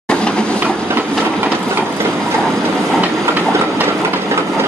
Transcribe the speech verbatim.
(no speech)